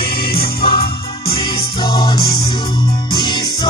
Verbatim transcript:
Kristo Yesu